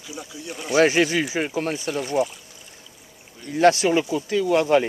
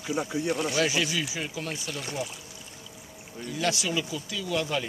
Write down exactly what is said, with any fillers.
Que la cueillère, là, ouais, j'ai vu, je commence à le voir. Il l'a sur le côté ou avalé.